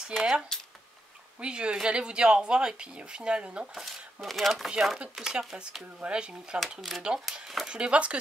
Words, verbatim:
poussière. Oui, j'allais vous dire au revoir et puis au final non. Bon, j'ai un, un peu de poussière parce que voilà, j'ai mis plein de trucs dedans. Je voulais voir ce que